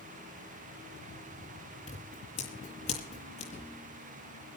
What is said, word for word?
(no speech)